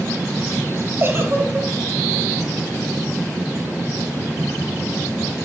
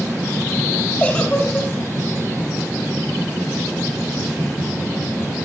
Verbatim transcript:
(no speech)